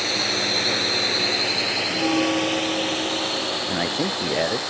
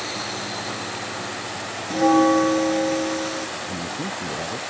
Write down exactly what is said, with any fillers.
And I think he added